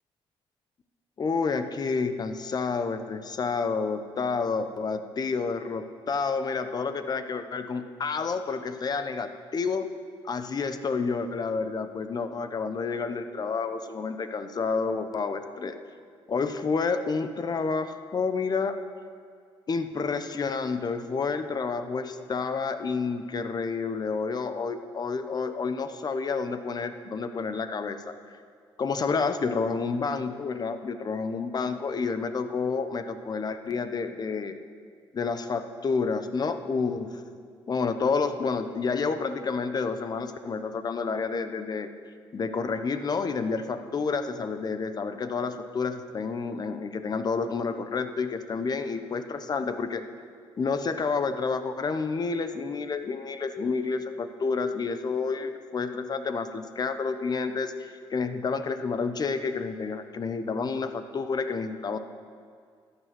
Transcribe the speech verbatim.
Uy, aquí cansado, estresado, agotado, abatido, derrotado. Mira, todo lo que tenga que ver con ado, pero que sea negativo, así estoy yo, la verdad. Pues no, acabando de llegar del trabajo, sumamente cansado, wow, estrés. Hoy fue un trabajo, mira, impresionante. Hoy fue el trabajo, estaba increíble. Hoy, hoy, hoy, hoy, hoy no sabía dónde poner, dónde poner la cabeza. Como sabrás, yo trabajo en un banco, ¿verdad? Yo trabajo en un banco y hoy me tocó, me tocó el área de, de, de las facturas, ¿no? Uf. Bueno, todos los, bueno, ya llevo prácticamente dos semanas que me está tocando el área de, de, de, de corregir, ¿no? Y de enviar facturas, de saber, de, de saber que todas las facturas estén, en- que tengan todos los números correctos y que estén bien. Y fue estresante porque no se acababa el trabajo, eran miles y miles y miles y miles de facturas y eso hoy fue estresante, más las quejas de los clientes que necesitaban que les firmara un cheque, que necesitaban, que necesitaban una factura, que necesitaban